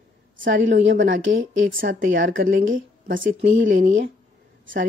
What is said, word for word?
सारी लोइयां बना के एक साथ तैयार कर लेंगे। बस इतनी ही लेनी है सारी